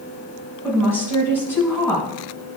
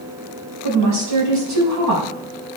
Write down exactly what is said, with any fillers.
The mustard is too hot.